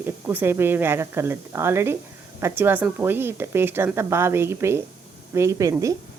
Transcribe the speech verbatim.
ఎక్కువసేపు ఏ వేగక్కర్లేదు. ఆల్రెడీ పచ్చివాసన పోయి పేస్ట్ అంతా బాగా వేగిపోయి వేగిపోయింది.